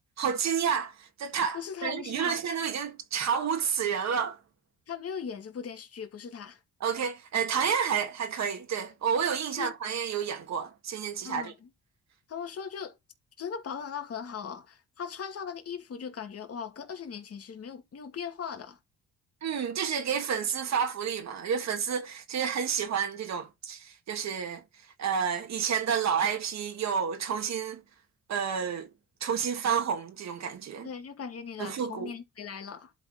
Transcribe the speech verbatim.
好惊讶！这他不是他，不是娱乐他，圈都已经查无此人了。他没有演这部电视剧，不是他。OK，呃，唐嫣还还可以，对，我我有印象，唐嫣有演过《仙剑奇侠传》。嗯，他们说就真的保养到很好哦，他穿上那个衣服就感觉哇，跟二十年前其实没有没有变化的。嗯，就是给粉丝发福利嘛，因为粉丝其实很喜欢这种，就是呃以前的老 I P 又重新呃重新翻红这种感觉，对，就感觉你很的复古。童年回来了。